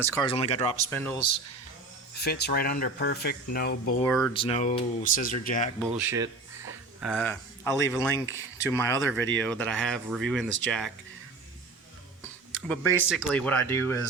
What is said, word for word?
This car's only got drop spindles. Fits right under perfect. No boards, no scissor jack bullshit. Uh, I'll leave a link to my other video that I have reviewing this jack. But basically what I do is